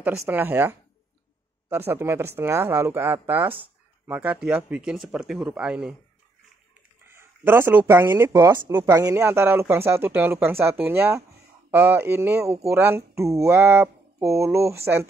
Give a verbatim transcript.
meter setengah ya, ntar satu meter setengah lalu ke atas, maka dia bikin seperti huruf A ini. Terus lubang ini bos, lubang ini antara lubang satu dengan lubang satunya eh, ini ukuran dua puluh sentimeter.